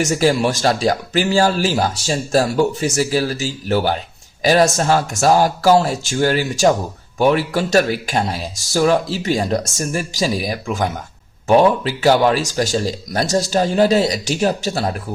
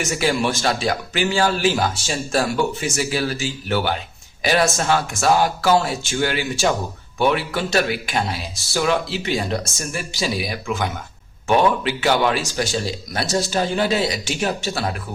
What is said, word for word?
physical monster တယောက် Premier League မှာရှင်သန်ဖို့ physicality လိုပါတယ်အဲ့ဒါဆန်ဟာကစားကောင်းတဲ့ jewelry မကြောက်ဘူး body contact တွေခံနိုင်တယ်ဆိုတော့ E P L အတွက်အဆင်သင့်ဖြစ်နေတဲ့ profile မှာ ball recovery specialist Manchester United ရဲ့အဓိကပြဿနာတစ်ခု